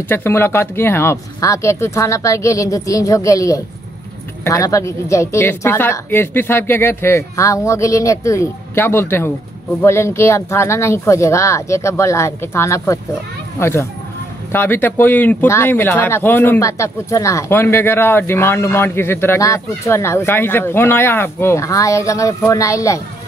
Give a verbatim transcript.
शिक्षक से मुलाकात किए हैं आप? हाँ, के थाना पर गए, दो तीन झोंक गए थाना पर जाते। एसपी साहब क्या गए थे? हाँ, वो गए नेतुरी। क्या बोलते हैं वो? वो बोले कि हम थाना नहीं खोजेगा, जेकर बोला है कि थाना खोज तो। अच्छा, तो अभी तक कोई इनपुट नहीं मिला है? फोन पता कुछ ना है, फोन वगैरह डिमांड उमांड किसी तरह का कुछ ना? कहीं से फोन आया है आपको? हाँ, एक जगह से फोन आया है।